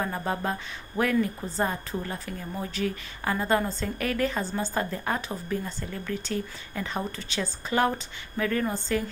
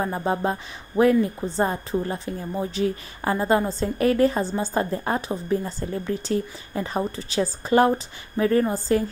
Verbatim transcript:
na baba when ni kuzaa tu, laughing emoji. Another one was saying Ade has mastered the art of being a celebrity and how to chase clout. Marion was saying